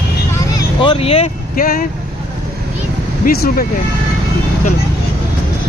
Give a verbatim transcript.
और ये क्या है? बीस रुपए के। चलो